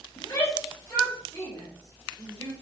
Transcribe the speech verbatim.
Mister Peanut, you